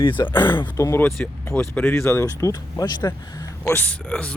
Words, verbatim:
Дивіться, в тому році ось перерізали ось тут, бачите, ось